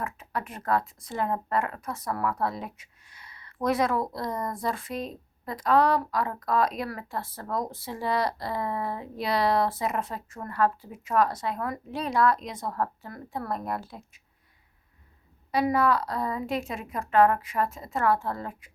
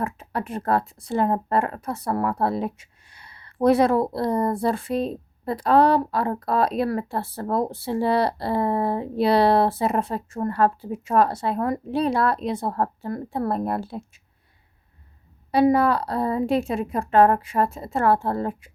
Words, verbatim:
አድርጋት ስለነበር ታሰማታለች። ወይዘሮ ዘርፌ በጣም አርቃ የምታስበው ስለ የዘረፈችውን ሀብት ብቻ ሳይሆን ሌላ የሰው ሀብትም ትመኛለች። እና እንዴት ሪከርድ አረግሻት ትላታለች።